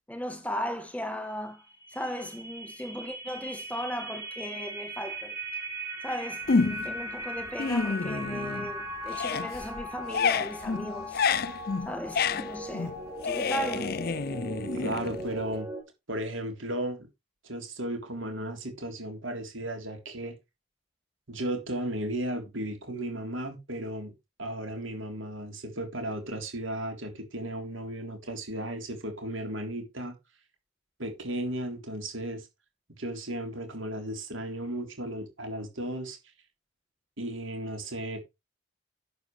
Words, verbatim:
de nostalgia, ¿sabes? Mm, Estoy un poquito tristona porque me falta, ¿sabes? Mm, Tengo un poco de pena porque me echo de menos a mi familia y a mis amigos, ¿sabes? No sé. ¿Tú qué tal? Claro, pero por ejemplo, yo estoy como en una situación parecida, ya que yo toda mi vida viví con mi mamá, pero ahora mi mamá se fue para otra ciudad, ya que tiene un novio en otra ciudad y se fue con mi hermanita pequeña, entonces yo siempre como las extraño mucho a los, a las dos y no sé,